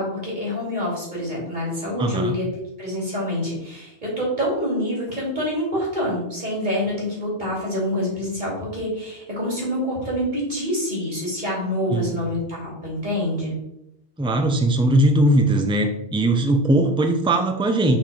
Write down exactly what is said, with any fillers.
Porque é home office, por exemplo, na área de saúde, eu Aham. iria ter que ir presencialmente. Eu tô tão no nível que eu não tô nem me importando. Se é inverno, eu tenho que voltar a fazer alguma coisa presencial, porque é como se o meu corpo também pedisse isso, esse ar novo, essa Sim. nova etapa, entende? Claro, sem sombra de dúvidas, né. E o seu corpo ele fala com a gente.